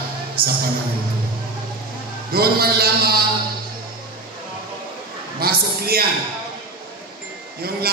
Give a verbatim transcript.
sa panahon ko. Doon man lamang masuklian yung